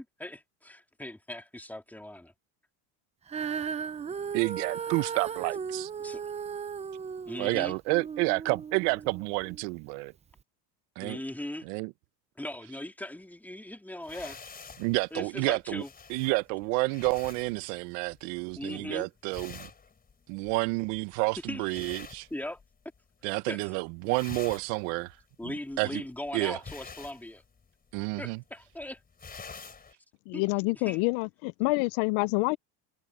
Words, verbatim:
Saint Mary, South Carolina. It got two stoplights. Mm-hmm. Well, it got it, it got a couple. It got a couple more than two, but ain't, mm-hmm. ain't. No, no, you, you you hit me on yeah. You got the it's, it's you got like the two. you got the one going into Saint Matthews. Then mm-hmm. you got the one when you cross the bridge. Yep. Then I think there's a one more somewhere leading leading you, going yeah. out towards Columbia. Mm-hmm. You know, you can't. You know, my dude's talking about some white.